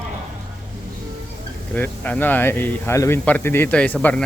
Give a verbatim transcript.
Ano ay Halloween party dito eh sa bar